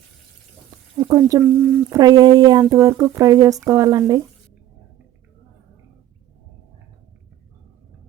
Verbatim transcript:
కొంచెం ఫ్రై అయ్యేంత వరకు ఫ్రై చేసుకోవాలండి.